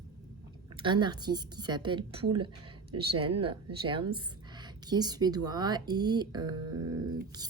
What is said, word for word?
un artiste qui s'appelle Paul Jens, qui est suédois et euh, qui